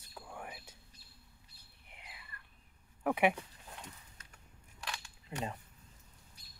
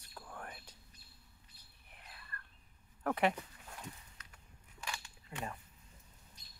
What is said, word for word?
That's good. Yeah. Okay. For now.